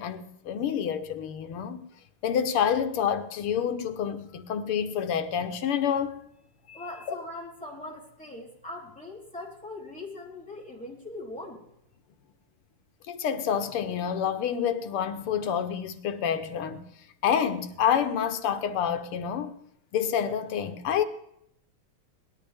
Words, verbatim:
unfamiliar to me, you know. When the child taught you to com- compete for the attention and all. Well, so when someone stays, our brains search for a reason they eventually won't. It's exhausting, you know, loving with one foot always prepared to run. And I must talk about, you know, this another thing. I